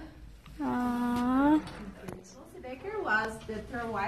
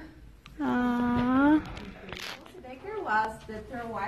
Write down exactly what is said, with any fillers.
Aww.